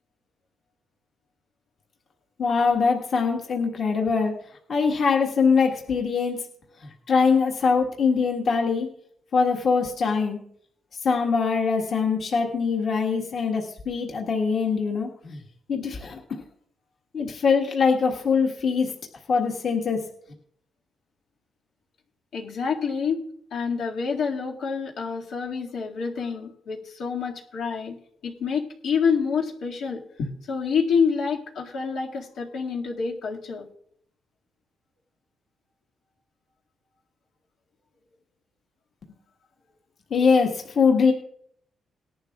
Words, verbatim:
Wow, that sounds incredible. I had a similar experience trying a South Indian thali for the first time. Sambar, rasam, chutney, rice, and a sweet at the end, you know. It, it felt like a full feast for the senses. Exactly, and the way the local uh, service everything with so much pride, it make even more special. So eating like uh, felt like a stepping into their culture. Yes, food